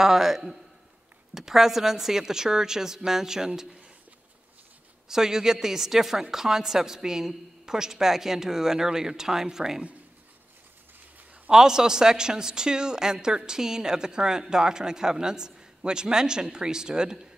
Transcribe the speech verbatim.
Uh, the presidency of the church is mentioned. So you get these different concepts being pushed back into an earlier time frame. Also, sections two and thirteen of the current Doctrine and Covenants, which mention priesthood,